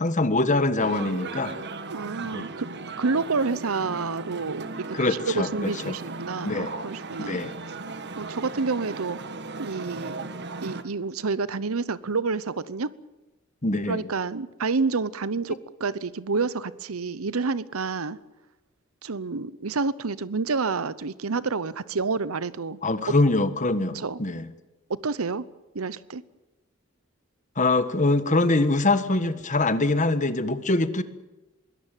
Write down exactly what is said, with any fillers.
항상 모자란 자원이니까. 아 그 네. 글로벌 회사로 미국으로 그렇죠, 준비 그렇죠. 중이시는구나. 네. 그러시구나. 네. 어 저 같은 경우에도 이 이 이 우 저희가 다니는 회사가 글로벌 회사거든요. 네. 그러니깐 다인종, 다민족 국가들이 이렇게 모여서 같이 일을 하니까 좀 의사소통에 좀 문제가 좀 있긴 하더라고요. 같이 영어를 말해도. 아 어 그럼요, 그럼요. 그쵸. 네. 어떠세요? 일하실 때? 아 그 그런데 의사소통이 잘 안 되긴 하는데 이제 목적이 뚜